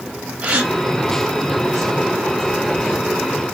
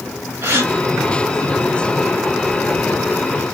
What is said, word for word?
(no speech)